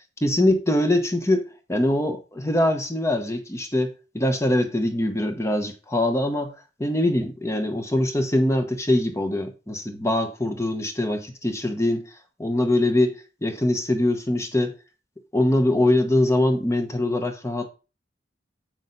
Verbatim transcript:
Kesinlikle öyle çünkü yani o tedavisini verecek. İşte ilaçlar evet dediğin gibi bir- birazcık pahalı ama ben ne bileyim yani o sonuçta senin artık şey gibi oluyor. Nasıl bağ kurduğun işte vakit geçirdiğin onunla böyle bir yakın hissediyorsun işte onunla bir oynadığın zaman mental olarak rahat